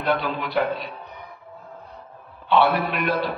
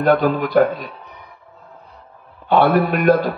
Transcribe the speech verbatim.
मिल्ला तो हमको चाहिए, आलिम मिल्ला तो